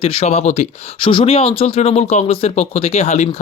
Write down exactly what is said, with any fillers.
সভাপতি। শুশুনিয়া অঞ্চল তৃণমূল কংগ্রেসের পক্ষ থেকে হালিম